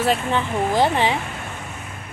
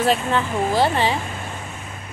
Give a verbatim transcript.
Aqui na rua, né?